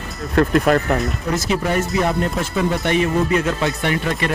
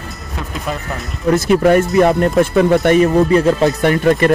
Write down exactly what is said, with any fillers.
पचपन टन है। और इसकी प्राइस भी आपने पचपन बताई है, वो भी अगर पाकिस्तानी ट्रक के